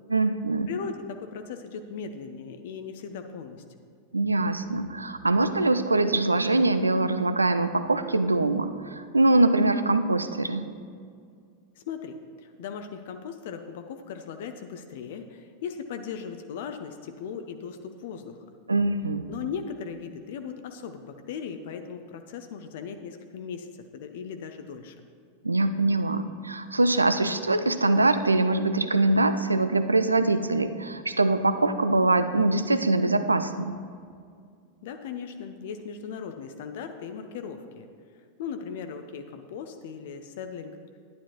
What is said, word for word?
В Мгм. природе такой процесс идет медленнее и не всегда полностью. Ясно. А можно ли ускорить разложение биоразлагаемой упаковки дома? Ну, например, в компостере. Смотри, в домашних компостерах упаковка разлагается быстрее, если поддерживать влажность, тепло и доступ воздуха. Мгм. Но некоторые виды требуют особых бактерий, поэтому процесс может занять несколько месяцев или или даже дольше. Я поняла. Слушай, а существуют ли стандарты или, может быть, рекомендации вот для производителей, чтобы упаковка была, ну, действительно безопасной? Да, конечно, есть международные стандарты и маркировки. Ну, например, окей компост или Седлинг.